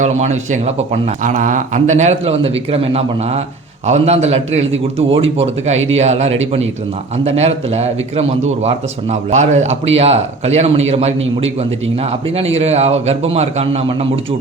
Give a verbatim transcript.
கேவலமான விஷயங்களை அப்போ பண்ணான். ஆனால் அந்த நேரத்தில் வந்த விக்ரம் என்ன பண்ணால், அவன் தான் அந்த லெட்டர் எழுதி கொடுத்து ஓடி போகிறதுக்கு ஐடியாலாம் ரெடி பண்ணிகிட்டு இருந்தான். அந்த நேரத்தில் விக்ரம் வந்து ஒரு வார்த்தை சொன்னாப்ல, யார் அப்படியா கல்யாணம் பண்ணிக்கிற மாதிரி நீங்கள் முடிவுக்கு வந்துட்டீங்கன்னா, அப்படின்னா நீங்கள் அவள் கர்ப்பமாக இருக்கான்னு நான் பண்ண முடிச்சு